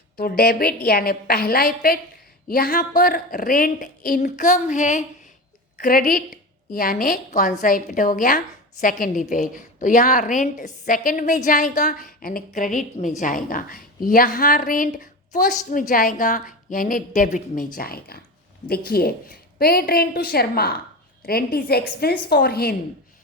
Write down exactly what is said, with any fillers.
तो डेबिट यानी पहला इफेक्ट। यहाँ पर रेंट इनकम है, क्रेडिट यानी कौन सा इफेक्ट हो गया, सेकंड इफेक्ट। तो यहाँ रेंट सेकंड में जाएगा यानी क्रेडिट में जाएगा, यहाँ रेंट फर्स्ट में जाएगा यानी डेबिट में जाएगा। देखिए, paid rent to Sharma, rent is expense for him,